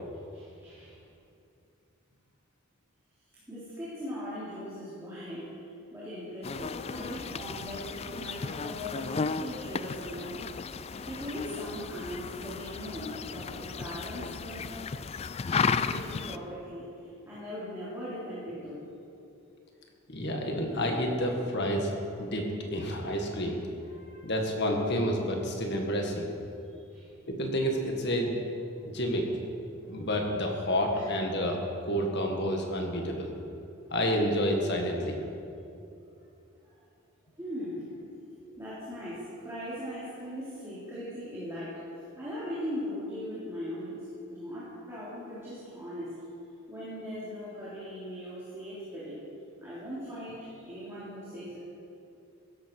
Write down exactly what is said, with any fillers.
Biscuits and orange juice is wild but impressive. Uh, but I forgot to mention sugar syrup. It really sounds unnecessary, you know, but the balance freshness absolutely perfectly, and I would never depend it though. Yeah, even I eat the fries dipped in ice cream. That's one famous but still embarrassing. People think it's, it's a gimmick, but the hot and the cold combo is unbeatable. I enjoy it silently. Hmm, that's nice. Fries and ice cream is secretly elite. I love eating roti with mayonnaise. Not proud, but just honest. When there's no curry, mayo saves the day. I won't fight anyone who says it.